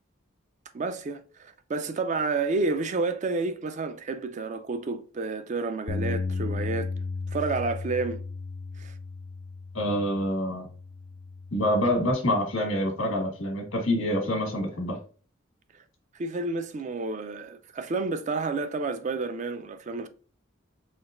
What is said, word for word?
بس يعني. بس طبعا ايه، مفيش هوايات تانية ليك مثلا؟ تحب تقرا كتب، آه، تقرا مجلات، روايات، تتفرج على افلام؟ آه ب- ب- بسمع افلام، يعني بتفرج على افلام. انت في ايه افلام مثلا بتحبها؟ في فيلم اسمه آه، افلام بصراحة لا تبع سبايدر مان والافلام